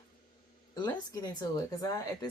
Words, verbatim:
let's get into it, because I at this